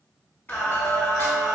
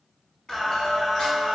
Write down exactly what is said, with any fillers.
(no speech)